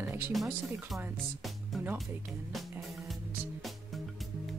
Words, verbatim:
And actually most of their clients were not vegan, and